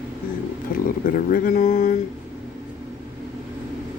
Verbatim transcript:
And put a little bit of ribbon on.